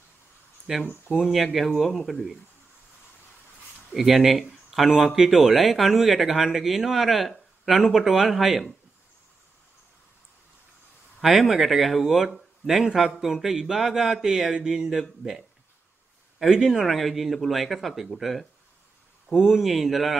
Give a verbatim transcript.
දැන් කූණ්‍යක් ගැහුවොත් මොකද වෙන්නේ? ඒ කියන්නේ කණුවක් හිටෝලා ඒ කණුව ගැට ගහන්න කියනවා අර ලණු පොටවල් හයම. හයම ගැට ගැහුවොත් දැන් සත්තුන්ට ඉබාගාතේ ඇවිදින්න බෑ. ඇවිදින්න නම් ඇවිදින්න පුළුවන් එක සතෙකුට කූණ්‍යේ ඉඳලා